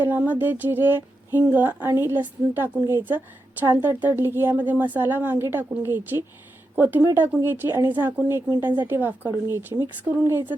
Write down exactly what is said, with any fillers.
तेलामध्ये जिरे, हिंग आणि लसूण टाकून घ्यायचं. छान तडतडली की यामध्ये मसाला, वांगी टाकून घ्यायची, कोथिंबीर टाकून घ्यायची आणि झाकून एक मिनिटांसाठी वाफ काढून घ्यायची. मिक्स करून घ्यायचं.